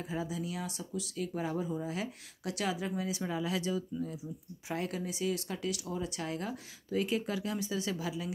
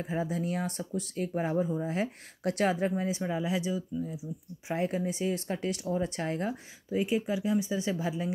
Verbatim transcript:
हरा धनिया सब कुछ एक बराबर हो रहा है। कच्चा अदरक मैंने इसमें डाला है जो फ्राई करने से इसका टेस्ट और अच्छा आएगा। तो एक एक करके हम इस तरह से भर लेंगे।